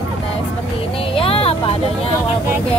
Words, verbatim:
Nah, seperti ini ya, apa adanya walaupun